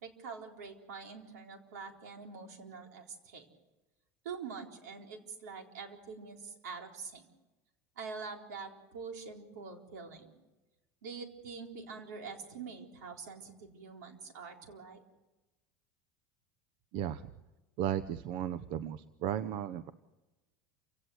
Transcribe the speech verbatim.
recalibrate my internal clock and emotional state. Too much, and it's like everything is out of sync. I love that push and pull feeling. Do you think we underestimate how sensitive humans are to light? Yeah, light is one of the most primal env-